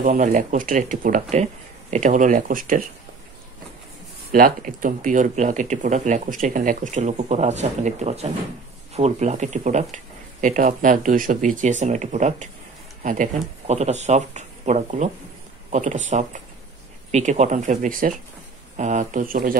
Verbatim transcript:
আমরা ল্যাকোস্টের একটি প্রোডাক্টে, এটা হলো ল্যাকোস্টের ব্ল্যাক, একদম পিওর ব্ল্যাক একটি প্রোডাক্ট ল্যাকোস্টে। এখানে ল্যাকোস্টের লোগো করা আছে, আপনি দেখতে পাচ্ছেন, ফুল ব্ল্যাক একটি প্রোডাক্ট। এটা আপনার দুইশো বিশ জিএসএম একটি প্রোডাক্ট। হ্যাঁ দেখেন কতটা সফট প্রোডাক্টগুলো, কতটা সফট, পিকে কটন ফেব্রিক্সের। তো চলে যা